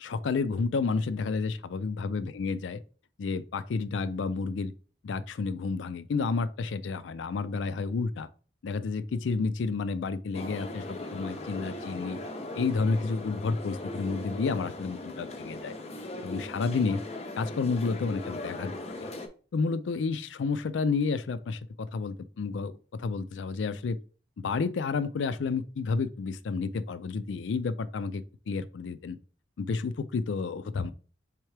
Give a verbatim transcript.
সকালের ঘুমটাও মানুষের দেখা যায় যে স্বাভাবিকভাবে ভেঙে যায়। যে পাখির ডাক বা মুরগির ডাক শুনে ঘুম ভাঙে। কিন্তু আমারটা সেটা হয় না। আমার বেলায় হয় উল্টা। দেখা যায় যে কিচির-মিচির মানে বাড়িতে লেগে আছে সবসময় চিল্লাচিল্লি। এই ধরনের কিছু উদ্ভট পরিস্থিতির মধ্যে দিয়ে আমার আসলে ঘুমটা ভেঙে যায়। এবং সারাদিনে কাজকর্মগুলোতেও অনেকটা ব্যাঘাত ঘটে। তো মূলত এই সমস্যাটা নিয়েই আসলে আপনার সাথে কথা বলতে উম গ কথা বলতে চাওয়া যে আসলে বাড়িতে আরাম করে আসলে আমি কিভাবে একটু বিশ্রাম নিতে পারবো? যদি এই ব্যাপারটা আমাকে একটু ক্লিয়ার করে দিতেন, বেশ উপকৃত হতাম।